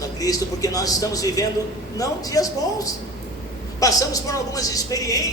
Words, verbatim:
a Cristo, porque nós estamos vivendo não dias bons, passamos por algumas experiências,